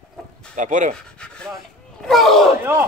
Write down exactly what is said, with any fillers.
তারপরে